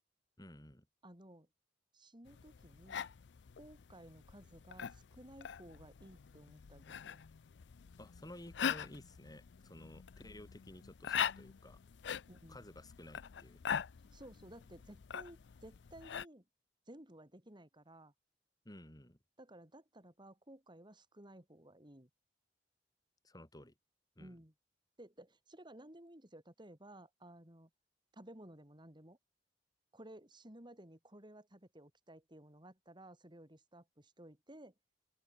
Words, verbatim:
うんうん。あの、死ぬ時に後悔の数が少ない方がいいって思ったんですよ。あ、その言い方いいっすね。その定量的にちょっとするというか、うん、数が少ないっていう。そうそう、だって絶対絶対に全部はできないから、うんうん、だからだったらば後悔は少ない方がいい。その通り。うん。うん、で, でそれが何でもいいんですよ。例えばあの食べ物でも何でも。これ死ぬまでにこれは食べておきたいっていうものがあったらそれをリストアップしといて、